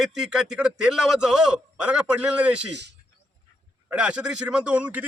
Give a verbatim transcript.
ती काय तिकडे तेल लावत जा हो, मला काय पडलेलं नाही देशी. आणि अशा तरी श्रीमंत म्हणून किती